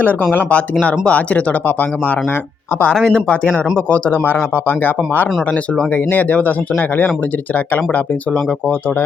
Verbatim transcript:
இருக்கவங்கலாம் பார்த்தீங்கன்னா ரொம்ப ஆச்சரியத்தோட பார்ப்பாங்க மாறனை. அப்போ அரவிந்தும் பார்த்தீங்கன்னா ரொம்ப கோவத்தோட மாறனை பார்ப்பாங்க. அப்போ மாறன் உடனே சொல்லுவாங்க, என்னையா தேவதாசன் சொன்னால் கல்யாணம் முடிஞ்சிருச்சுரா, கிளம்புடா அப்படின்னு சொல்லுவாங்க கோவத்தோட.